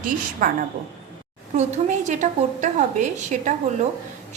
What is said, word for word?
Dish বানাবো। প্রথমেই যেটা করতে হবে সেটা হলো